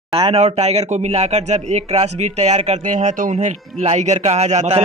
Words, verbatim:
Lion और tiger को मिलाकर जब एक क्रॉस ब्रीड तैयार करते हैं तो उन्हें लाइगर कहा जाता है।